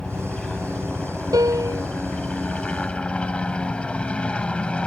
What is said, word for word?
(no speech)